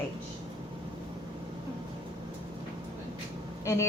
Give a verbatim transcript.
H. Any